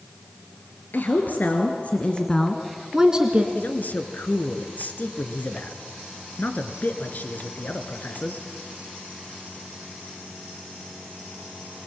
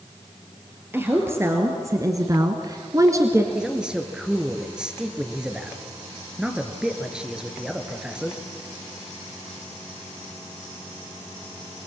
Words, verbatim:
I hope so, said Isabel. One should get... She's only so cool and stiff with Isabel. Not a bit like she is with the other professors.